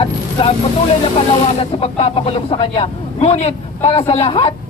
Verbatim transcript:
at sa patuloy na panawagan sa pagpapakulong sa kanya. Ngunit para sa lahat